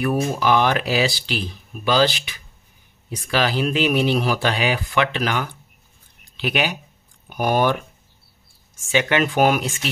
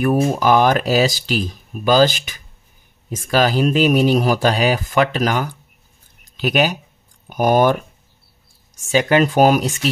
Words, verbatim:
You R S T bast, इसका Hindi meaning होता है फटना, ठीक है। और सेकंड फॉर्म इसकी